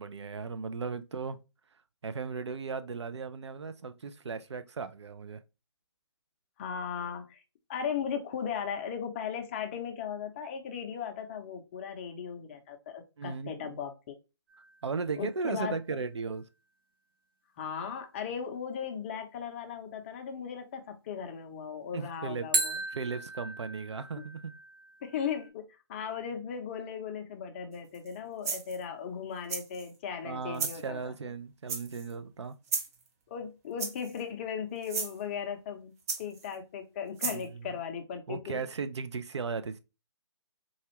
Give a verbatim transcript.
बढ़िया यार, मतलब एक तो एफएम रेडियो की याद दिला दी आपने, अपना सब चीज फ्लैशबैक से आ गया मुझे। हाँ। अरे मुझे खुद याद है, देखो पहले स्टार्टिंग में क्या होता था, एक रेडियो आता था, वो पूरा रेडियो ही रहता था उसका हम्म। सेटअप बॉक्स ही। आपने देखे थे उसके वैसे बाद, ढंग के रेडियोस? हाँ अरे वो जो एक ब्लैक कलर वाला होता था ना, जो मुझे लगता है सबके घर में हुआ हो रहा होगा फिलिप वो। फिलिप्स कंपनी का। फिलिप। हाँ वो जो इसमें गोले गोले से बटन रहते थे ना, वो ऐसे रा- घुमाने से चैनल हाँ, चेंज होता चैनल था। चेंज चैनल चेंज होता था। उस, उसकी फ्रीक्वेंसी वगैरह सब ठीक ठाक से कनेक्ट हम्म। करवानी वो पड़ती थी। कैसे झिक झिक सी आवाज आती थी।